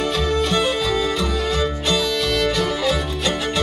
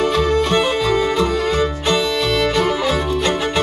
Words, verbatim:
(no speech)